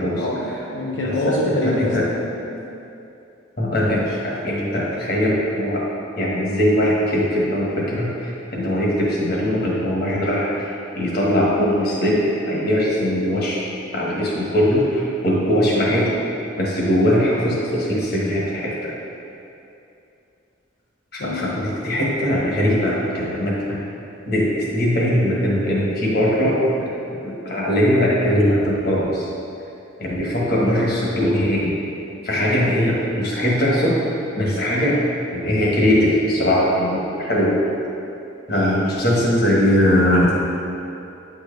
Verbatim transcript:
ممكن استثمر في أنهي حاجة؟ والله ماشي، يعني انت تخيل ان هو، يعني ازاي واحد جه في دماغه فكرة ان هو يكتب سيناريو ان هو واحد رايح يطلع قوة سلاح هيحصن الوشم على جسمه كله، والوشم عادي بس جواه حافظ تفاصيل سرية في حتة. ف- فدي دي حتة غريبة أوي كده إنك دي دي تبين إن إن في بره عقلية غريبة خالص، يعني بيفكر بره الصندوق نهائي في حاجة هي مستحيل تحصل، بس حاجة هي كريتيف الصراحة يعني حلوة. آه، مسلسل زي